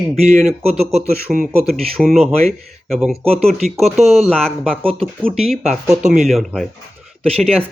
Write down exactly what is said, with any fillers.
বিলিয়নে কত কত শূন্য কতটি শূন্য হয় এবং কতটি কত লাখ বা কত কোটি বা কত মিলিয়ন হয়, তো সেটি আজকে